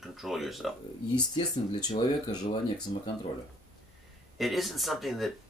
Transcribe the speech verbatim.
Control yourself. Естественно для человека желание к самоконтролю. It isn't something that